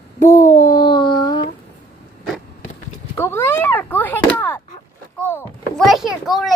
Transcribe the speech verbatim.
Boy. Go there. Go hang up. Go. Right here. Go right